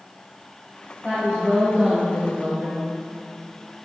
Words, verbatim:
That was well done, little Robin.